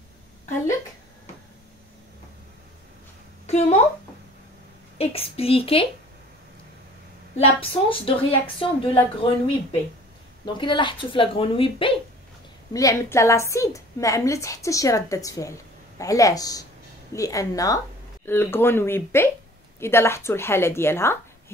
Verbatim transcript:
قالك comment expliquer l'absence de réaction de la grenouille B. دونك الا لاحظتوا في لا غرونوي بي ملي عملت لها لاسيد ما عملت حتى شي رده فعل. علاش؟ لان الغرونوي بي اذا لاحظتوا الحاله ديالها